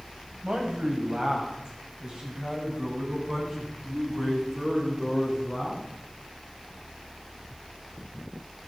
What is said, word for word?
Marjorie laughed as she patted the little bunch of blue-gray fur in Dora's lap.